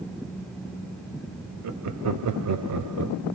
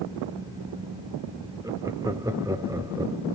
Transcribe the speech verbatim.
(no speech)